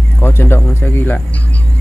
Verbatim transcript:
có chuyển động nó sẽ ghi lại.